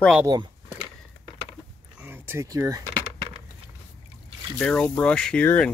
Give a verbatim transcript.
problem. Take your barrel brush here and